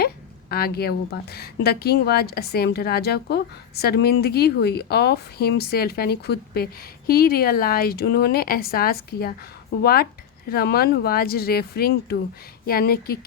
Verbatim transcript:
आ गया वो बात। द किंग वाज असेम्ड, राजा को शर्मिंदगी हुई, ऑफ हिमसेल्फ यानी खुद पे, ही रियलाइज्ड उन्होंने एहसास किया, वाट रमन वाज रेफरिंग टू यानी कि